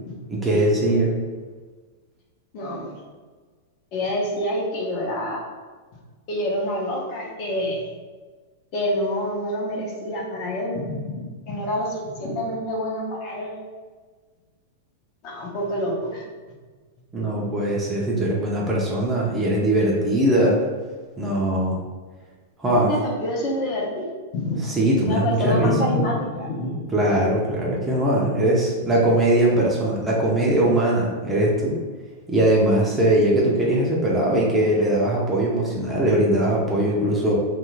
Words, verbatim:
¿Y qué decía? No, hombre. Ella decía y que yo era, que yo era una loca, que, que no, no lo merecía para él, que no era lo suficientemente buena para él. No, un poco de locura. No puede ser si tú eres buena persona y eres divertida. No. Es Ah, cierto, yo soy muy divertida. sí, tú me La das mucha persona más risa. carismática. Claro, claro, es que no, eres la comedia en persona, la comedia humana eres tú. Y además se veía que tú querías ese pelado y que le dabas apoyo emocional, le brindabas apoyo incluso